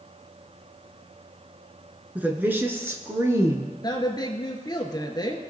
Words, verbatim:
With a vicious scream. Found a big new field, didn't they?